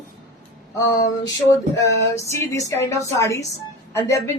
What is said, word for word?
uh, show uh, see this kind of sarees, and they have been